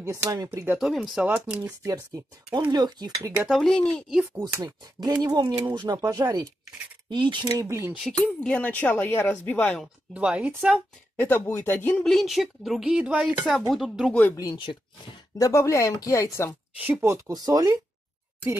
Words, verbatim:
Сегодня с вами приготовим салат министерский. Он легкий в приготовлении и вкусный. Для него мне нужно пожарить яичные блинчики. Для начала я разбиваю два яйца. Это будет один блинчик, другие два яйца будут другой блинчик. Добавляем к яйцам щепотку соли.